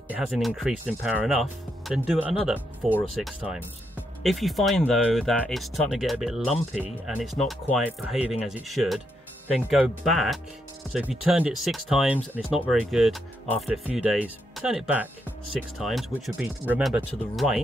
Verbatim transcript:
it hasn't increased in power enough, then do it another four or six times. If you find though that it's starting to get a bit lumpy and it's not quite behaving as it should, then go back. So if you turned it six times and it's not very good, after a few days, turn it back six times, which would be, remember, to the right.